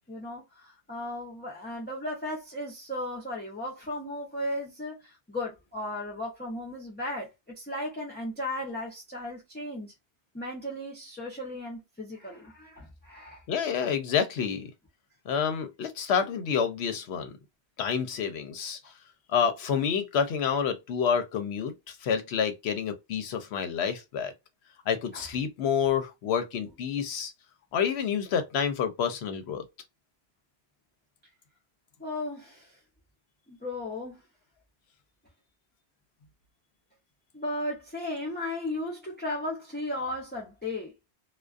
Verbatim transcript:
you know. uh, w- uh, W F S is uh, sorry, work from home is uh, good or work from home is bad. It's like an entire lifestyle change, mentally, socially, and physically. Yeah, yeah, exactly. Um, let's start with the obvious one, time savings. Uh, for me, cutting out a two hour commute felt like getting a piece of my life back. I could sleep more, work in peace, or even use that time for personal growth. Oh, bro. But same, I used to travel three hours a day.